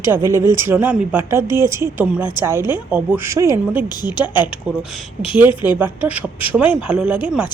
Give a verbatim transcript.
Available ছিল না, আমি বাটার দিয়েছি। তোমরা চাইলে অবশ্যই এর মধ্যে ঘিটা অ্যাড করো, ঘিয়ের ফ্লেভারটা সবসময় ভালো লাগে মাছ।